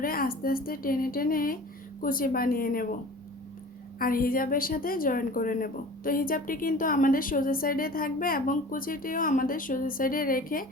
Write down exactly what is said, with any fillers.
আস্তে আস্তে টেনে টেনে কুচি বানিয়ে নেব আর হিজাবের সাথে জয়েন করে নেব। তো হিজাবটি কিন্তু আমাদের সোজা সাইডে থাকবে এবং কুচিটিও আমাদের সোজা সাইডে রেখে